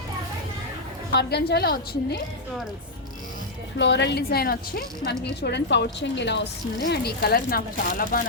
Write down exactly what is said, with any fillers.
ఆర్గంజాలో వచ్చింది. Floral design వచ్చి మనకి చూడండి పౌచింగ్ ఇలా వస్తుంది. అండ్ ఈ కలర్ నాకు చాలా బాగా